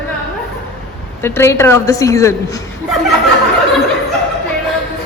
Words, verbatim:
The traitor of the season.